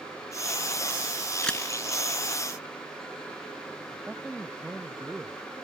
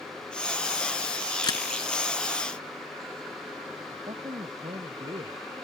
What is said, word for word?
That thing is so good.